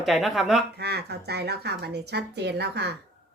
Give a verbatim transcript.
เข้าใจนะครับเนาะค่ะเข้าใจแล้วค่ะวันนี้ชัดเจนแล้วค่ะ